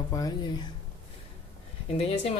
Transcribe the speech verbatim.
apa aja. Intinya sih